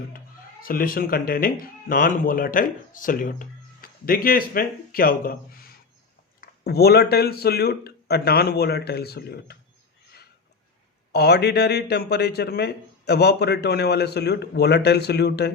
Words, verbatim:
Solution containing non volatile solute. देखिए इसमें क्या होगा, वोलेटाइल सोल्यूट और non volatile solute. Ordinary temperature में एवापोरेट होने वाले सोल्यूट वोलेटाइल सोल्यूट है,